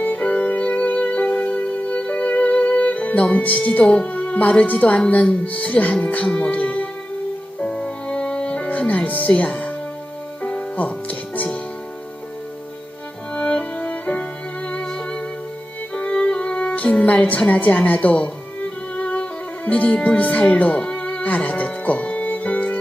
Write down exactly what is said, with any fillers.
넘치지도 마르지도 않는 수려한 강물이 흔할 수야 없겠지. 긴 말 전하지 않아도 미리 물살로 알아듣고